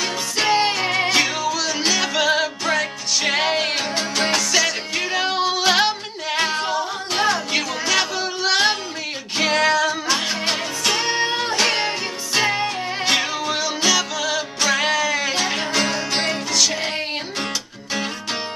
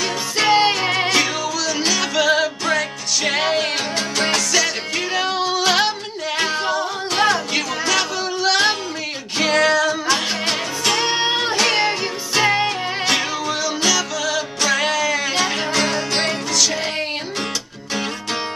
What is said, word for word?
You said you will never break the chain. You said if you don't love me now, love you will never love me again. I can still hear you say you will never break, never break the chain.